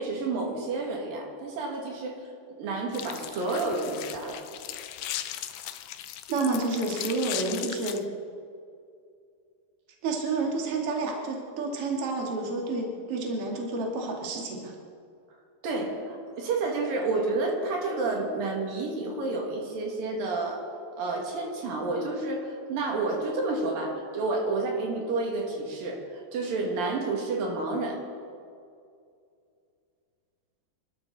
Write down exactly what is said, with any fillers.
只是某些人呀，那下个句是男主把所有人都杀了，那么就是所有人就是，那所有人都参加了呀，就都参加了，就是说对对这个男主做了不好的事情嘛。对，现在就是我觉得他这个呃谜底会有一些些的呃牵强，我就是那我就这么说吧，就我我再给你多一个提示，就是男主是个盲人。